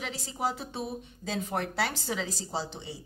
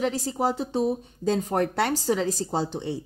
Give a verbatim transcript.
that is equal to two, then four times two that is equal to eight.